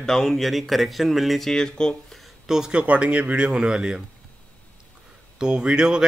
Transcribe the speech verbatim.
Down यानी correction मिलनी चाहिए इसको, तो उसके अकॉर्डिंग ये वीडियो होने वाली है। तो वीडियो को